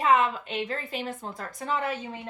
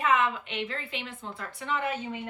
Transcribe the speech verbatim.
have a very famous Mozart sonata. You may know